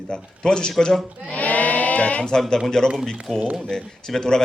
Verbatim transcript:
도와주실 거죠? 네. 네, 감사합니다. 먼저 여러분 믿고 네, 집에 돌아가.